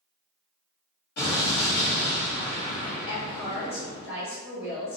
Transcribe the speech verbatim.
At cards, dice for wheels,